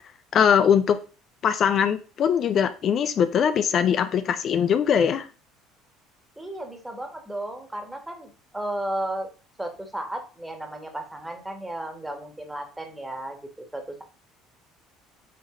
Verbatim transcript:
Eee, untuk pasangan pun juga ini sebetulnya bisa diaplikasiin juga ya? Iya, bisa banget dong, karena kan, eee, suatu saat ya namanya pasangan kan ya nggak mungkin laten ya gitu, suatu sa